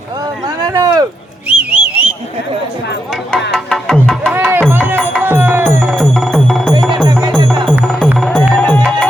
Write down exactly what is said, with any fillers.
Oh, mana tu? Hey, mana tu?